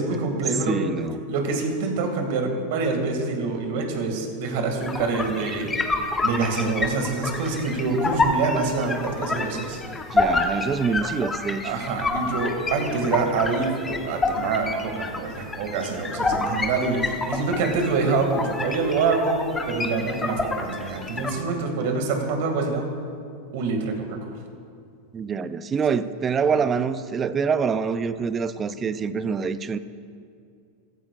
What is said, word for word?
es muy complejo. Lo, Sí, no. lo que sí he intentado cambiar varias veces y lo, y lo he hecho es dejar azúcares de, de gaseosas y esas cosas que yo consumía demasiado las gaseosas. Ya, esas son muy nocivas, de hecho. Ajá, y yo antes era adicto a tomar Coca-Cola o gaseosas en general. Y, y siento que antes lo he dejado mucho, todavía lo hago, pero ya no con la frecuencia. En estos momentos podría no estar tomando algo así, ¿no? Un litro de Coca-Cola. Ya, ya. Sí, no, y tener agua a la mano, tener agua a la mano, yo creo que es de las cosas que siempre se nos ha dicho en